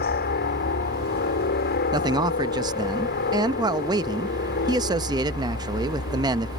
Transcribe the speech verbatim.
Nothing offered just then, and while waiting, he associated naturally with the men